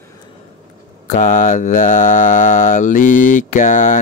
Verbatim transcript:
Kadzalika